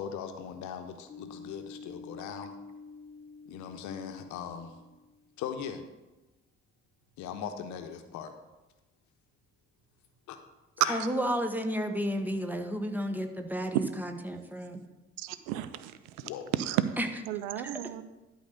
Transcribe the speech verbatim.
Jaw's going down, looks looks good to still go down. You know what I'm saying? Um, so yeah, yeah, I'm off the negative part. So who all is in your B and B? Like, who we gonna get the baddies content from? Whoa. Hello.